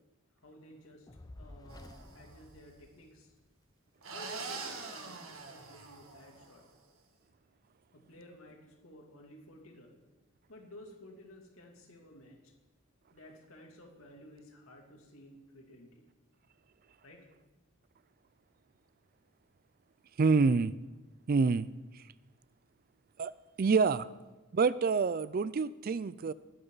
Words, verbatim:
how they just uh, adjust their techniques. This is a bad shot. A player might score only forty runs, but those forty runs can save a match. That kinds of value is hard to see in T twenty, right? Hmm. Hmm. Uh, yeah, but uh, don't you think? Uh,